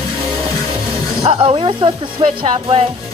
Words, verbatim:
Uh-oh, we were supposed to switch halfway.